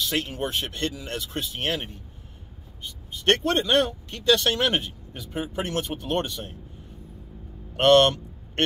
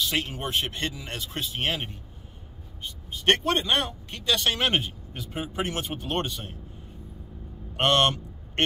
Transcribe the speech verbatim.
Satan worship hidden as Christianity. Stick with it now. Keep that same energy. Is pretty much what the Lord is saying. Um,